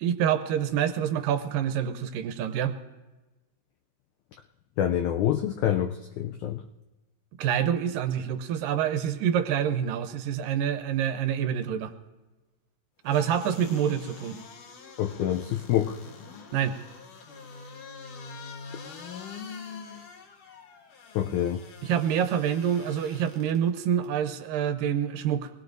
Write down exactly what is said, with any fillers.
Ich behaupte, das meiste, was man kaufen kann, ist ein Luxusgegenstand, ja? Ja, nee, eine Hose ist kein Luxusgegenstand. Kleidung ist an sich Luxus, aber es ist über Kleidung hinaus. Es ist eine, eine, eine Ebene drüber. Aber es hat was mit Mode zu tun. Okay, dann ist es Schmuck. Nein. Okay. Ich habe mehr Verwendung, also ich habe mehr Nutzen als äh, den Schmuck.